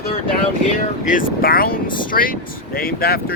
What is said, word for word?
Down here is Bound Strait, named after